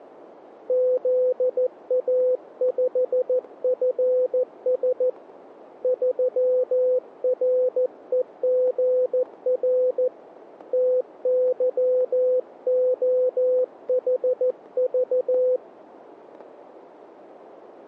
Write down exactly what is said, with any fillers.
(no speech)